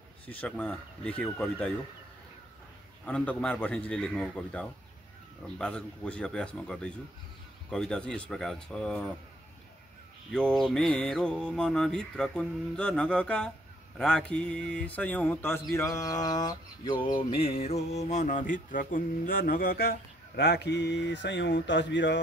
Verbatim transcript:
शीर्षकमा लेखिएको कविता यो अनन्त कुमार बस्नेतजीले लेख्नुभएको कविता हो। वाचनको कोसिस अभ्यास म गर्दैछु। कविता चाहिँ यस प्रकार छ। यो मेरो मनभित्र कुञ्ज नगका राखी सयौं तस्बिर, यो मेरो मनभित्र कुञ्ज नगका राखी सयौं तस्बिर।